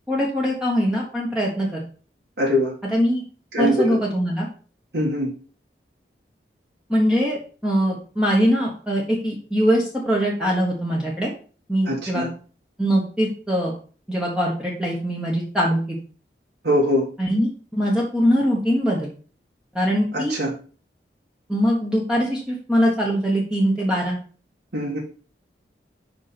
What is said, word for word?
थोडे-थोडे का होईना, पण प्रयत्न करते. अरे वाह! आता मी काय खरं सांगू बरं? का तुम्हाला? हं, हं. म्हणजे अ, माझी ना अ, एक यू-एसचं प्रोजेक्ट आलं होतं माझ्याकडे. मी जेव्हा अच्छा. नुकतीच अ, जेव्हा कॉर्पोरेट लाईफ मी माझी चालू केली. हो, हो. आणि माझं पूर्ण रुटीन बदललं. कारण की अच्छा. मग दुपारची शिफ्ट मला चालू झाली तीन ते बारा. हं, हं.